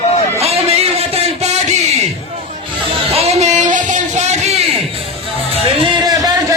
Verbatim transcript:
कौमी वतन पार्टी, कौमी वतन पार्टी।